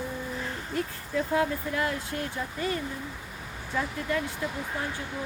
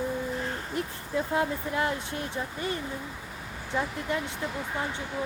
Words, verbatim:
İlk defa mesela şey caddeye indim. Caddeden işte Bostancı doğru